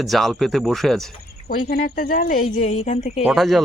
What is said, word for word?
জাল পেতে বসে আছে। ওইখানে একটা জাল, এই যে এইখান থেকে কটা জাল